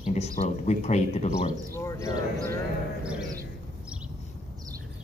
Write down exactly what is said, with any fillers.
in this world. We pray to the Lord. Lord